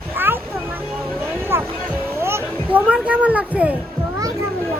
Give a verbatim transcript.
তোমার কেমন লাগছে? তোমার কেমন লাগছে?